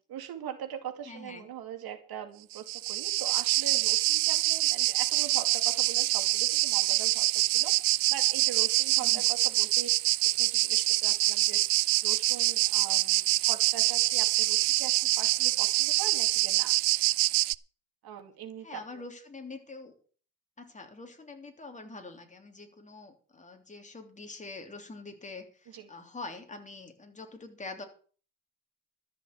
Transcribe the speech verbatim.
রসুন ভর্তাটার কথা হ্যাঁ, শুনে হ্যাঁ। মনে হলো যে একটা উম প্রশ্ন করি। তো আসলে রসুনকে আপনি মানে এতগুলো ভর্তার কথা বললেন সবগুলোই কিন্তু মজাদার ভর্তা ছিল। বাট এই যে রসুন ভর্তার কথা বলতেই প্রথমে একটু জিজ্ঞেস করতে চাচ্ছিলাম যে রসুন আম ভর্তাটা কি আপনি রসুন কি এখন পার্সোনালি পছন্দ করেন নাকি যে না আম এমনিতে হ্যাঁ, আমার আপনার রসুন এমনিতেও আচ্ছা রসুন এমনিতেও আমার ভালো লাগে। আমি যেকোনো আ যেসব ডিশে রসুন দিতে জি। আ হয় আমি যতটুক দেয়া দর